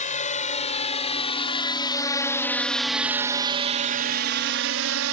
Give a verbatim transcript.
(no speech)